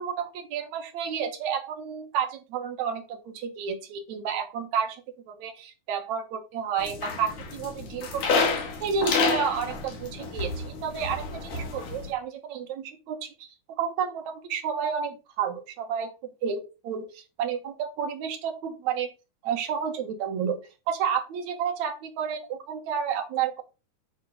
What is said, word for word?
মোটামুটি দেড় মাস হয়ে গিয়েছে, এখন কাজের ধরনটা অনেকটা বুঝে গিয়েছি, কিংবা এখন কার সাথে কিভাবে ব্যবহার করতে হয় বা কাকে কিভাবে ডিল করতে হয় এই জিনিসটা অনেকটা বুঝে গিয়েছি। তবে আরেকটা জিনিস বলবো যে আমি যেখানে ইন্টার্নশিপ করছি ওখানকার মোটামুটি সবাই অনেক ভালো, সবাই খুব হেল্পফুল, মানে ওখানকার পরিবেশটা খুব মানে আহ, সহযোগিতামূলক। আচ্ছা, আপনি যেখানে চাকরি করেন ওখানকার আপনার